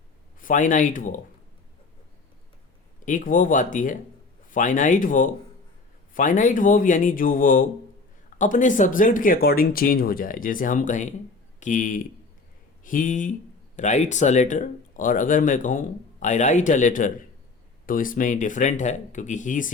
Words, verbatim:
Finite verb, एक verb आती है फाइनाइट वर्ब। फाइनाइट वर्ब यानी जो वर्ब अपने सब्जेक्ट के अकॉर्डिंग चेंज हो जाए। जैसे हम कहें कि ही राइट्स अ लेटर, और अगर मैं कहूँ आई राइट अ लेटर, तो इसमें डिफरेंट है क्योंकि ही